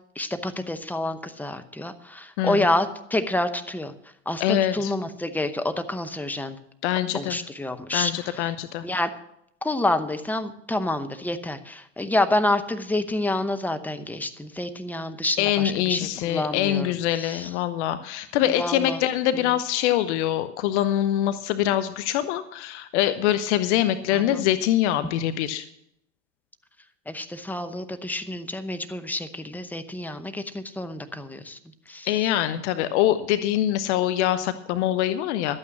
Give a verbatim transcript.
işte, patates falan kızartıyor. O Hıı. yağ tekrar tutuyor. Aslında Evet. tutulmaması gerekiyor. O da kanserojen ka Bence de. oluşturuyormuş. Bence de, bence de. Yani, kullandıysam tamamdır, yeter. Ya, ben artık zeytinyağına zaten geçtim. Zeytinyağının dışında En başka bir şey iyisi, en kullanmıyorum. güzeli valla. Tabii et Vallahi. yemeklerinde Hı hı. biraz şey oluyor, kullanılması biraz güç ama, eee, böyle sebze Hı yemeklerinde hı. zeytinyağı bire bir. E, işte, sağlığı da düşününce mecbur bir şekilde zeytinyağına geçmek zorunda kalıyorsun. E, yani tabii. O dediğin mesela o yağ saklama olayı var ya